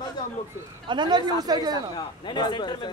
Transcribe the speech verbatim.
हम लोग से अनन्या जी उस साइड है ना, नहीं नहीं सेंटर में